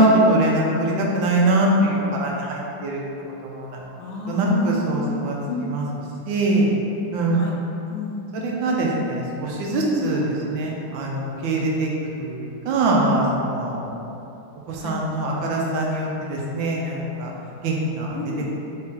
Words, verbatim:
これなんか取りたくないなっていう腹に入ってることもなんとなく想像はつきますし、うん、それがですね、少しずつですね、あの、受け入れていくというか、まあ、その、お子さんの明るさによってですね、なんか元気が出てくる